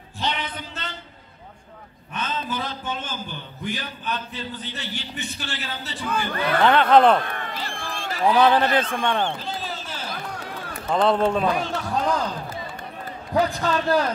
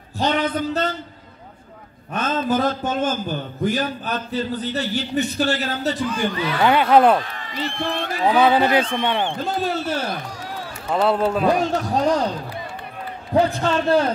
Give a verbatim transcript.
Xorazmdan ha Murod polvon bu. Bu ham At Termiziyda yetmish uch kilogramda chempion bo'ldi. Mana halol. Omadini bersin mana. Nima bo'ldi? Halol bo'ldi mana. Bo'ldi halol. Qo'chqardi.